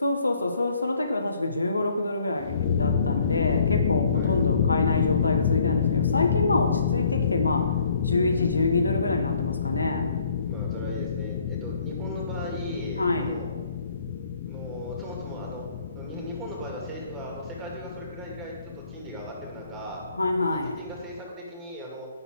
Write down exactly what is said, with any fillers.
そうそうそう、そ, その時は確かじゅうご、ろくドルぐらいだったんで、結構ほとんど買えない状態が続いてるんですけど、最近は落ち着いてきて、まあ、じゅういち、じゅうにドルぐらいになってますかね。まあ、それはいいですね。えっと、日本の場合、はい、あのもうそもそもあの日本の場合は政府はあの世界中がそれくらいぐらいちょっと金利が上がってる中、はいはい、日銀が政策的にあの